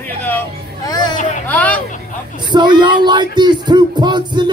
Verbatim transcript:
You know. So y'all like these two punks in